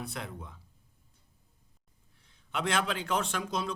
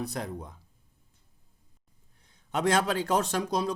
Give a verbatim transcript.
Answer हुआ। अब यहाँ पर एक और सम को हम लोग